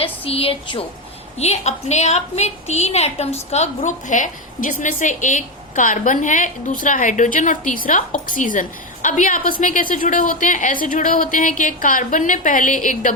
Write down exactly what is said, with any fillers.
C H O. ये अपने आप में तीन एटम्स का ग्रुप है, जिसमें से एक कार्बन है, दूसरा हाइड्रोजन और तीसरा ऑक्सीजन। अब ये आपस में कैसे जुड़े होते हैं? ऐसे जुड़े होते हैं कि एक कार्बन ने पहले एक